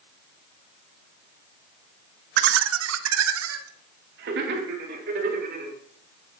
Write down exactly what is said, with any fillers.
(no speech)